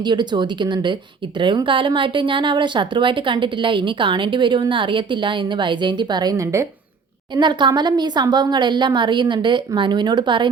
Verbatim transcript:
ആൻറ്റിയോട് ചോദിക്കുന്നുണ്ട്. ഇത്രയും കാലമായിട്ട് ഞാൻ അവളെ ശത്രുവായിട്ട് കണ്ടിട്ടില്ല, ഇനി കാണേണ്ടി വരുമെന്ന് അറിയത്തില്ല എന്ന് വൈജയന്തി പറയുന്നുണ്ട്. എന്നാൽ കമലം ഈ സംഭവങ്ങളെല്ലാം അറിയുന്നുണ്ട്. മനുവിനോട് പറയുന്നു